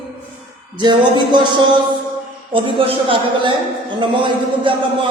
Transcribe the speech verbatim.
যে অভিকর্ষ, অভিকর্ষ কাকে বলে? আমরা ম এর মধ্যে আমরা